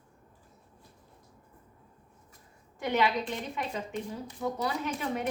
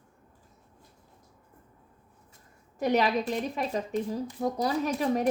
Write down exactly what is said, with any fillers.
चलिए आगे क्लेरिफाई करती हूँ। वो कौन है जो मेरे